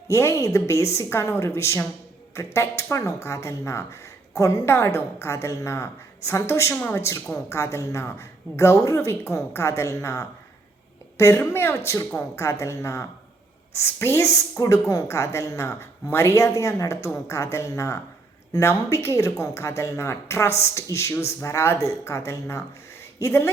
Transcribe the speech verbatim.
ஏன் இது பேசிக்கான ஒரு விஷயம். ப்ரொடெக்ட் பண்ணும் காதல்னா, கொண்டாடும் காதல்னா, சந்தோஷமாக வச்சுருக்கோம் காதல்னா, கௌரவிக்கும் காதல்னா, பெருமையாக வச்சுருக்கோம் காதல்னா, ஸ்பேஸ் கொடுக்கும் காதல்னா, மரியாதையாக நடத்துவோம் காதல்னா, நம்பிக்கை இருக்கும் காதல்னா, ட்ரஸ்ட் இஷ்யூஸ் வராது காதல்னா, இதெல்லாம்